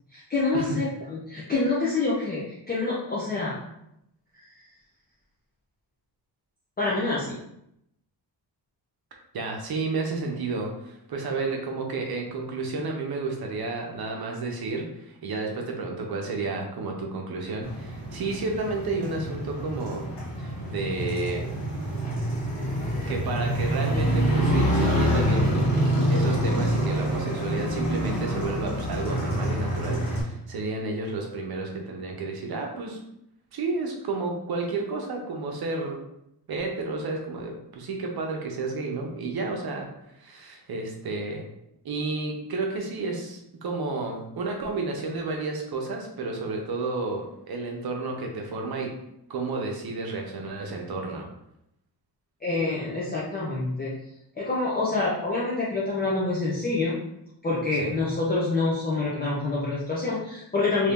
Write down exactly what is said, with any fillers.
que no lo aceptan, que no qué sé yo qué, que no, o sea, para mí no es así. Ya, sí, me hace sentido. Pues a ver, como que en conclusión a mí me gustaría nada más decir, y ya después te pregunto cuál sería como tu conclusión. Sí, ciertamente hay un asunto como de que para que realmente pues, sí, se entiendan bien esos temas y que la homosexualidad simplemente se vuelva pues, algo normal y natural, serían ellos los primeros que tendrían que decir, ah, pues sí, es como cualquier cosa, como ser hetero, o sea, es como de, pues sí, qué padre que seas gay, ¿no? Y ya, o sea, este, y creo que sí, es como una combinación de varias cosas, pero sobre todo el entorno que te forma y cómo decides reaccionar a ese entorno. Eh, exactamente. Es como, o sea, obviamente aquí lo estamos hablando muy sencillo, porque Sí. nosotros no somos los que estamos pasando por la situación, porque también